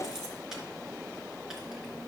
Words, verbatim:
(no speech)